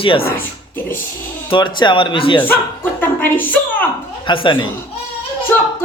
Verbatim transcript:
বেশি আছে, তোর চেয়ে আমার বেশি আছে। হাসানি।